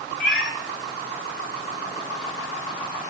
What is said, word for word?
(no speech)